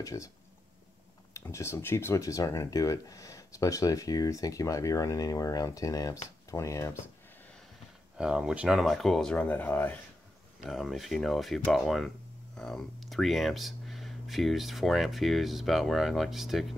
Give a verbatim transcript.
switches. Just some cheap switches aren't going to do it, especially if you think you might be running anywhere around ten amps, twenty amps, um, which none of my coils run that high. Um, if you know, if you bought one, um, three amps fused, four amp fuse is about where I like to stick